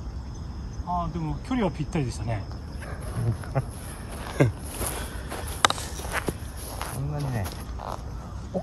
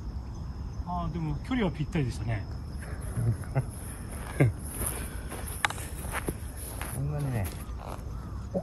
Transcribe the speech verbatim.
ああ、でも距離はぴったりでしたね。そんなにね。